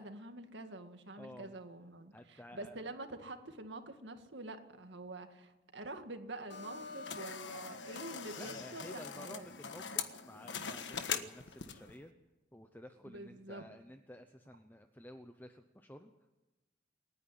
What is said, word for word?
ده انا هعمل كذا ومش هعمل اه كذا و... بس حتى لما تتحط في الموقف نفسه لا، هو رهبة بقى الموقف ولا ايه اللي لا، هي بيحصل؟ رهبة الموقف مع مع نفس نفس البشرية، وتدخل ان انت بالظبط. ان انت اساسا في الاول وفي الاخر بشر،